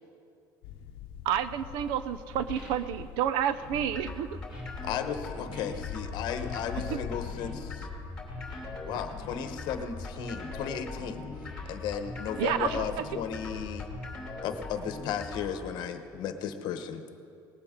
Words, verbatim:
I've been single since twenty twenty. Don't ask me. I was, okay, see, I, I was single since, wow, twenty seventeen, twenty eighteen. And then November yeah. of twenty, of, of this past year is when I met this person.